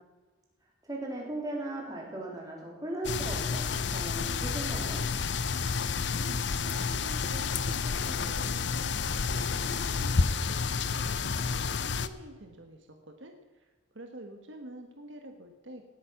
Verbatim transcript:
최근에 통계나 발표가 달라서 혼란스러운 점 경험이 있으신가요? 된 적이 있었거든. 그래서 요즘은 통계를 볼 때